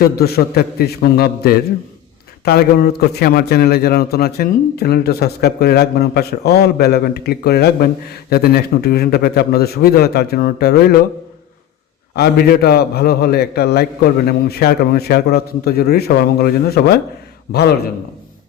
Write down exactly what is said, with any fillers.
চোদ্দোশো তেত্রিশ বঙ্গাব্দের। তার আগে অনুরোধ করছি আমার চ্যানেলে যারা নতুন আছেন চ্যানেলটা সাবস্ক্রাইব করে রাখবেন এবং পাশের অল বেল আইকনটি ক্লিক করে রাখবেন যাতে নেক্সট নোটিফিকেশনটা পেতে আপনাদের সুবিধা হয়, তার জন্য ওটা রইল। আর ভিডিওটা ভালো হলে একটা লাইক করবেন এবং শেয়ার করবেন, শেয়ার করা অত্যন্ত জরুরি সবার মঙ্গলের জন্য, সবার ভালোর জন্য।